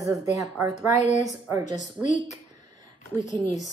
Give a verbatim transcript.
if they have arthritis or just weak. We can use